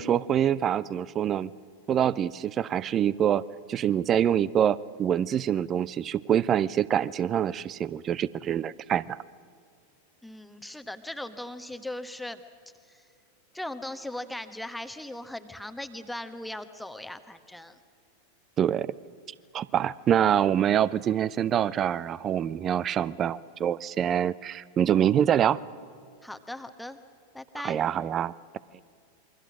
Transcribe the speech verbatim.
说婚姻法怎么说呢？说到底其实还是一个就是你在用一个文字性的东西去规范一些感情上的事情，我觉得这个真的是太难了。嗯，是的，这种东西就是这种东西我感觉还是有很长的一段路要走呀，反正。对，好吧，那我们要不今天先到这儿，然后我明天要上班，我们就先我们就明天再聊。好的，好的，拜拜。好呀，好呀。拜拜。